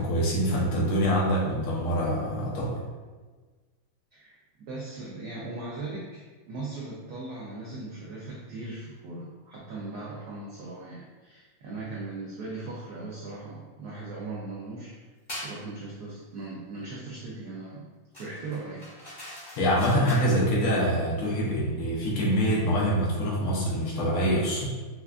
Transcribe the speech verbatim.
كويسين، فأنت الدنيا عندك متدمرة يعتبر. بس يعني ومع ذلك مصر بتطلع نماذج مشرفة كتير في الكورة حتى من بعد محمد صلاح يعني. يعني أنا كان بالنسبة لي فخر أوي الصراحة إن واحد زي عمر مرموش يروح مانشستر م- مانشستر سيتي. أنا فرحت له أوي. هي عامة حاجة زي كده توحي بإن في كمية مواهب مدفونة في مصر مش طبيعية.